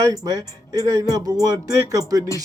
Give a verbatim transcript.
Hey, man, it ain't number one dick up in these